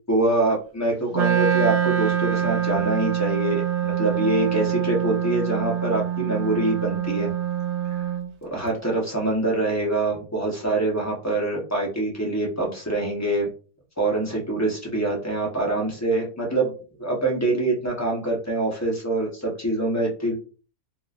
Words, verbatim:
गोवा मैं तो कहूँगा कि आपको दोस्तों के साथ जाना ही चाहिए। मतलब ये एक ऐसी ट्रिप होती है जहाँ पर आपकी मेमोरी बनती है। हर तरफ समंदर रहेगा, बहुत सारे वहाँ पर पार्टी के लिए पब्स रहेंगे, फॉरेन से टूरिस्ट भी आते हैं। आप आराम से मतलब अपन डेली इतना काम करते हैं ऑफिस और सब चीज़ों में इतनी